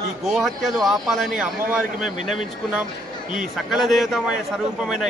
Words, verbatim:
ఈ గోహత్యలు ఆపాలని అమ్మవారికి మేము విన్నవించుకున్నాం. ఈ సకల దేవతమయ స్వరూపమైన